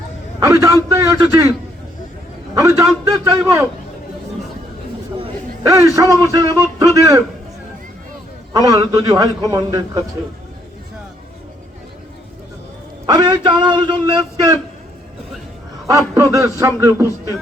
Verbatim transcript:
আমি জানতে এসেছি, আমি জানতে চাইব এই সমাবেশের মধ্য দিয়ে আমার দলীয় হাইকমান্ডের কাছে আমি এই জানার জন্য আজকে আপনাদের সামনে উপস্থিত